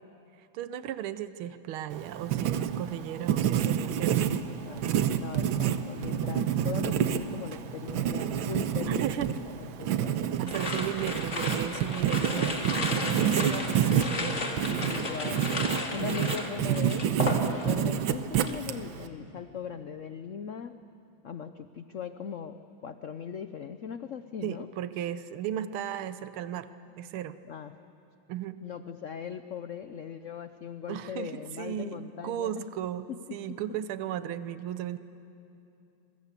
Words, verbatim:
Entonces no hay preferencia en si es playa o si es cordillera o si es desierto. No, exacto, mientras todo lo que es como la experiencia única que, que vives, Hasta los seis mil metros, porque es un nivel de altitud. sí, wow. Un amigo solo es, donde yo sé que es el, el Salto Grande, de Lima a Machu Picchu hay como cuatro mil de diferencia, una cosa así, Sí, ¿no? porque es- Lima está cerca al mar, es cero. Ah, Ujú. no, pues a él, pobre, le dio así un golpe de mal de Sí, montaña. Cusco, sí, Cusco está como a tres mil, justamente.